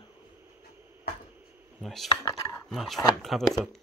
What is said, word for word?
Nice, nice front cover for